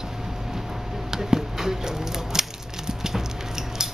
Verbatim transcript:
这个不是九零后吧？